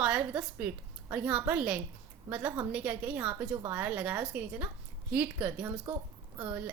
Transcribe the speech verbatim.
wire with a split, और यहाँ पर लेंथ, मतलब हमने क्या किया, यहाँ पे जो वायर लगाया उसके नीचे ना हीट कर दिया, हम इसको